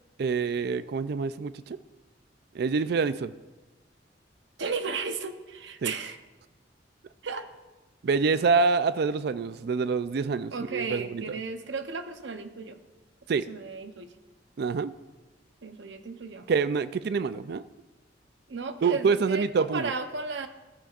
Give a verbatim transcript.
Eh, ¿cómo se llama esta muchacha? Es Jennifer Aniston. Jennifer Aniston. Sí. Belleza a través de los años, desde los diez años. Ok, Me parece bonita. tienes, creo que la persona le influyó. La persona Sí. le influye. Ajá. Te influye, te influyó. ¿Qué, una- qué tiene malo? ¿Ah? No, Tú, tú pues estás en mi eh, top uno. comparado con la